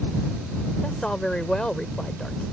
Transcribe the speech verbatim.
"That's all very well," replied Darcy.